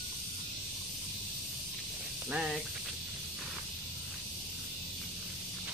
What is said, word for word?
Next.